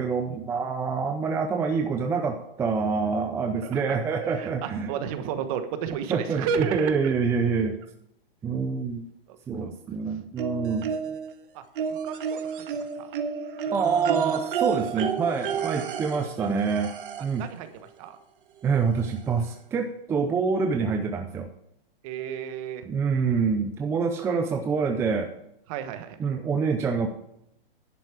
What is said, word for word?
けど、まあ、あんまり頭いい子じゃなかったですね。あ、私もその通り、私も一緒です。いやいやいやいやいや。うん、そうですね。うん。あ、ああ、そうですね。はい、入ってましたね。あ、何入ってました？えー、私、バスケットボール部に入ってたんですよ。えー、うん、友達から誘われて、はいはいはい。うん、お姉ちゃんが